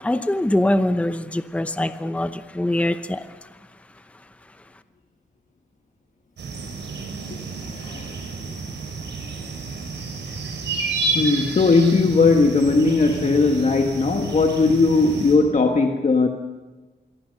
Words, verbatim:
I do enjoy when there's a deeper psychological layer to it. Hmm. So, if you were recommending a trail right now, what would you your topic? Uh,